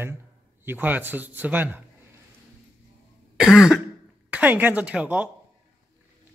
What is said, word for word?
一块吃吃饭了，看一看这挑高。